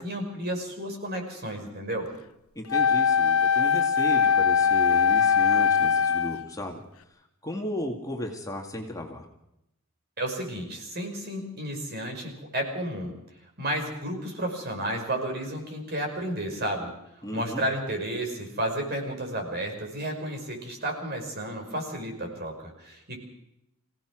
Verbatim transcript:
e amplia suas conexões, entendeu? Entendi, sim. Eu tenho receio de parecer iniciante nesses grupos, sabe? Como conversar sem travar? É o seguinte, sente-se iniciante é comum, mas grupos profissionais valorizam quem quer aprender, sabe? Mostrar Uhum. interesse, fazer perguntas abertas e reconhecer que está começando facilita a troca. E